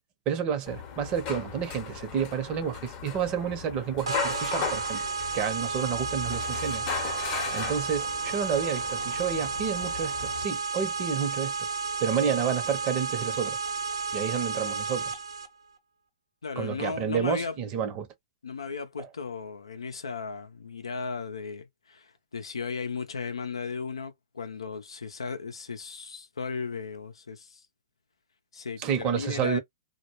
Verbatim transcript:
Pero eso qué va a hacer, va a hacer que un montón de gente se tire para esos lenguajes, y eso va a ser muy necesario los lenguajes como C Sharp, por ejemplo, que a nosotros nos gustan y nos los enseñan. Entonces, yo no lo había visto así. Yo veía, piden mucho esto. Sí, hoy piden mucho esto. Pero mañana van a estar carentes de los otros. Y ahí es donde entramos nosotros. Claro, con lo no, que aprendemos no había, y encima nos gusta. No me había puesto en esa mirada de, de si hoy hay mucha demanda de uno, cuando se, se solve o se... se sí, cuando se solve